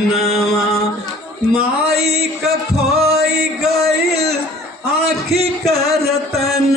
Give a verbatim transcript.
माई का खोई गई आँखी करतन